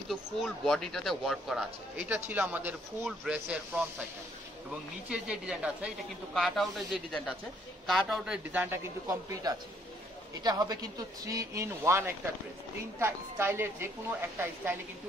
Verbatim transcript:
কিন্তু ফুল বডিটাতে ওয়ার্ক করা আছে। এটা ছিল আমাদের ফুল ড্রেসের ফ্রন্ট সাইডটা। এবং নিচের যে ডিজাইনটা আছে এটা কিন্তু কাট আউটের যে ডিজাইনটা আছে, কাট আউটের ডিজাইনটা কিন্তু কমপ্লিট আছে। এটা হবে কিন্তু থ্রি ইন ওয়ান একটা ড্রেস, তিনটা স্টাইলের যে কোনো একটা স্টাইলে কিন্তু